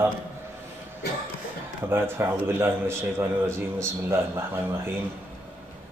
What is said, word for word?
أعوذ بالله من الشيطان الرجيم بسم الله الرحمن الرحيم